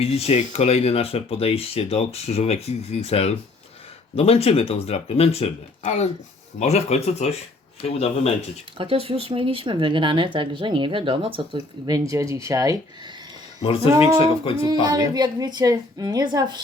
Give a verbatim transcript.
Widzicie kolejne nasze podejście do krzyżówek X L. No męczymy tą zdrabkę, męczymy, ale może w końcu coś się uda wymęczyć. Chociaż już mieliśmy wygrane, także nie wiadomo co tu będzie dzisiaj. Może coś no, większego w końcu padnie. Ale jak wiecie, nie zawsze